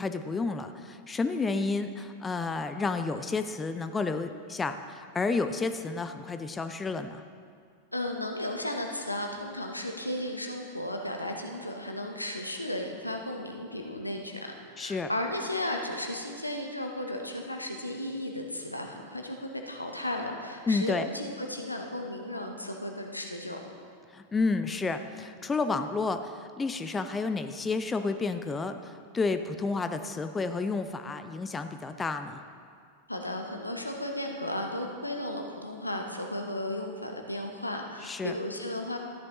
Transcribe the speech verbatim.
它就不用了。什么原因呃让有些词能够留下，而有些词呢很快就消失了呢？嗯，能留下的词啊，通常是贴近生活、表达清楚，还能持续的引发共鸣，比如内卷。是。而那些啊，只是新鲜一阵儿或者缺乏实际意义的词啊，很快就会被淘汰了。实用嗯对。性和情感共鸣让词汇更持久。嗯，是。除了网络，历史上还有哪些社会变革对普通话的词汇和用法影响比较大呢？好的，很多社会变革啊，都推动了普通话词汇和用法的变化，比是。如新文化